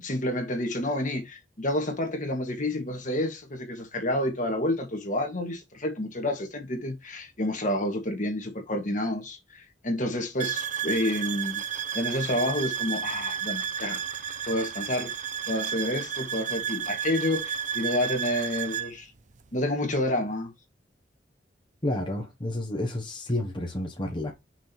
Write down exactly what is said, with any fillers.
simplemente han dicho, no, vení, yo hago esta parte que es la más difícil, vos haces eso, que sé que estás cargado y toda la vuelta, entonces yo, ah, no, listo, perfecto, muchas gracias, ten, ten, ten. Y hemos trabajado súper bien y súper coordinados. Entonces, pues, eh, en esos trabajos es como, ah, bueno, ya, puedo descansar, puedo hacer esto, puedo hacer aquello, y no voy a tener, no tengo mucho drama. Claro, esos, esos siempre son los más relajados.